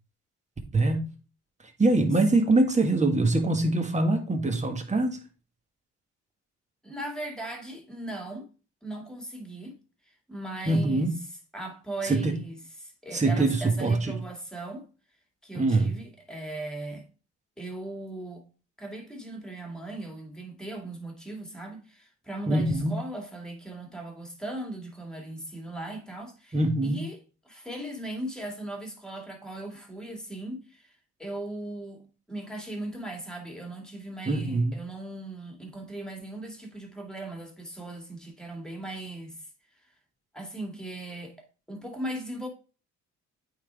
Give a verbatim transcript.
né? E aí, mas aí como é que você resolveu? Você conseguiu falar com o pessoal de casa? Na verdade, não, não consegui, Uhum. mas Você, te- após eh, você teve elas- essa suporte? reprovação que eu Hum, tive, eh, eu acabei pedindo para minha mãe, eu inventei alguns motivos, sabe, para mudar de uhum, escola, falei que eu não estava gostando de como era o ensino lá e tal, uhum, e felizmente essa nova escola para qual eu fui, assim, eu me encaixei muito mais, sabe? Eu não tive mais, eu uhum, não encontrei mais nenhum desse tipo de problemas. As pessoas eu senti que eram bem mais, assim, que um pouco mais desenvolvidas